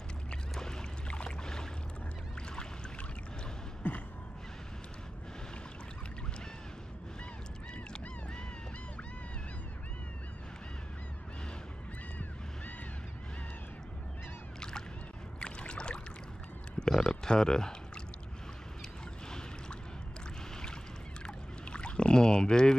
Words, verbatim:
Got a paddle. Come on, baby.